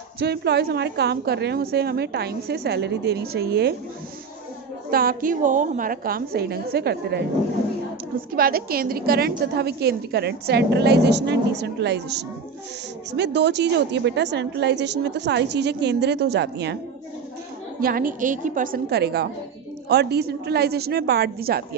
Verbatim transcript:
जो एम्प्लॉयज़ हमारे काम कर रहे हैं उसे हमें टाइम से सैलरी देनी चाहिए ताकि वो हमारा काम सही ढंग से करते रहें। उसके बाद है केंद्रीकरण तथा विकेंद्रीकरण, सेंट्रलाइजेशन एंड डिसेंट्रलाइजेशन। इसमें दो चीज़ें होती है बेटा। सेंट्रलाइजेशन में तो सारी चीज़ें केंद्रित हो जाती हैं, यानी एक ही पर्सन करेगा, और डिसेंट्रलाइजेशन में बांट दी जाती है।